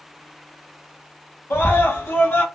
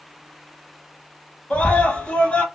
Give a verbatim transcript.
Fire, storm up!